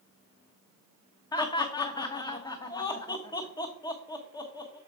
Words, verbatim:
(no speech)